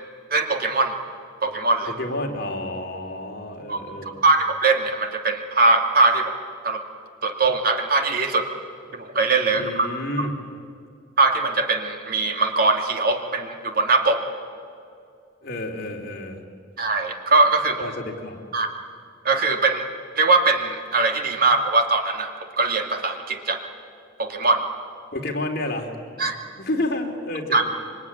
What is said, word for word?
เล่นโปเกมอนโปเกมอนเลยโปเกมอนอ๋อทุกภาคที่ผมเล่นเนี่ยมันจะเป็นภาคภาคที่แบบสำหรับตัวโต้งแต่เป็นภาคที่ดีที่สุดที่ผมเคยเล่นเลยภาคที่มันจะเป็นมีมังกรเขียวเป็นอยู่บนหน้าปกเออเออเออใช่ก็ก็คือผมก็คือเป็นเรียกว่าเป็นอะไรที่ดีมากเพราะว่าตอนนั้นอ่ะผมก็เรียนภาษาอังกฤษจากโปเกมอนโปเกมอนเนี่ยเหรอเออจัง